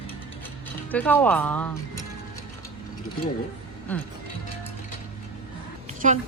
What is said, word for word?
뜨거워. 이제 뜨거운 거야? 응. 손.